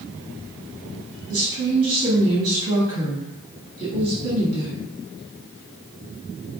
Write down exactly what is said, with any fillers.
A strange surname struck her. It was Benedict.